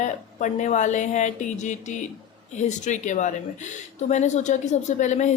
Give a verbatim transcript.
पढ़ने वाले हैं टीजीटी हिस्ट्री के बारे में। तो मैंने सोचा कि सबसे पहले मैं